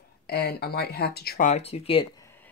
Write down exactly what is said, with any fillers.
and I might have to try to get